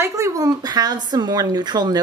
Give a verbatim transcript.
Likely we'll have some more neutral notes